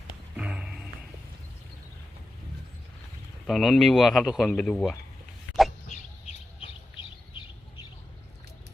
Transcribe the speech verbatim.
ฝั่งโน้นมีวัวครับทุกคนไปดูวัว